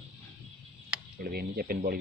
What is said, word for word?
บริเวณนี้จะเป็นบริเวณ